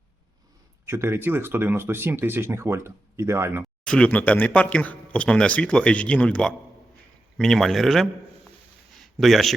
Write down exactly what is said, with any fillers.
чотири цілих сто дев'яносто сім тисячних вольт. Ідеально. Абсолютно темний паркінг, основне світло ейч ді нуль два. Мінімальний режим. До ящика